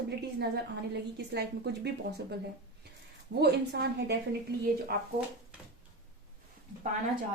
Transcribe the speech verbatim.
Possibilities नजर आने लगी कि इस लाइफ में कुछ भी पॉसिबल है। वो इंसान है डेफिनेटली ये जो आपको पाना चाह